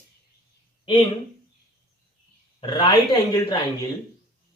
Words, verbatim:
In right angle triangle,